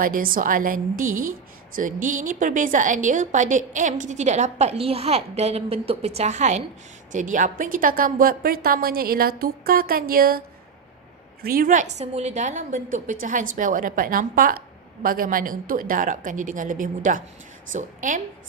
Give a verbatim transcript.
pada soalan D. So, D ini perbezaan dia pada M kita tidak dapat lihat dalam bentuk pecahan. Jadi, apa yang kita akan buat pertamanya ialah tukarkan dia, rewrite semula dalam bentuk pecahan supaya awak dapat nampak bagaimana untuk darabkan dia dengan lebih mudah. So, M